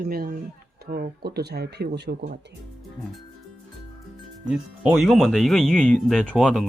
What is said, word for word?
그러면 더 꽃도 잘 피우고 좋을 것 같아요. 어, 이건 뭔데? 이거 이게 내 좋아하던 거.